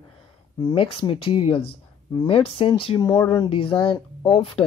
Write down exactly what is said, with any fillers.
mixed materials. Mid-century modern design often